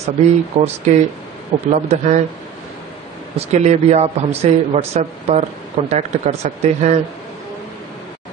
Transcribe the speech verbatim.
सभी कोर्स के उपलब्ध हैं। उसके लिए भी आप हमसे व्हाट्सएप पर कांटेक्ट कर सकते हैं।